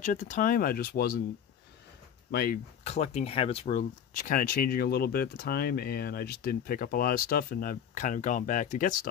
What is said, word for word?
at the time. I just wasn't, my collecting habits were kind of changing a little bit at the time, and I just didn't pick up a lot of stuff, and I've kind of gone back to get stuff.